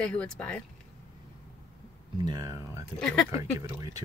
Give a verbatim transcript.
Say who it's by? No, I think they'll probably give it away too.